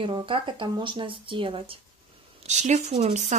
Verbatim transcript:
Как это можно сделать? Шлифуем сам.